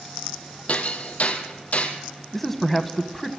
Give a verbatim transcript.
This is perhaps the prettiest